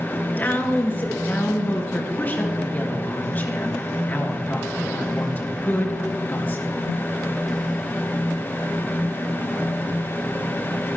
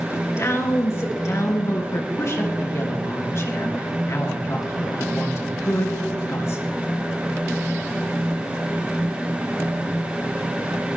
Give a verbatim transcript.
Down, sit down, both are push up the yellow armchair. Now I'll drop in. I want a good gospel.